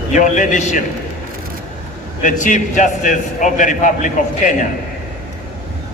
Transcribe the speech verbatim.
your leadership, the Chief Justice of the Republic of Kenya,